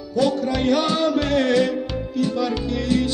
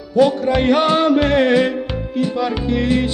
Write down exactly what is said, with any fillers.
pokrajamy i parki